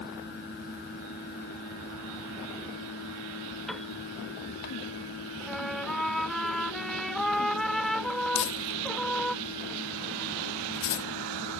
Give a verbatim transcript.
(no speech)